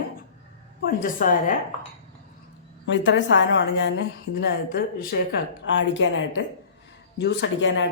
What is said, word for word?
പഞ്ചസാര, ഇത്രയും സാധനമാണ് ഞാൻ ഇതിനകത്ത് ഷേക്ക് അടിക്കാനായിട്ട്, ജ്യൂസ് അടിക്കാനായിട്ട്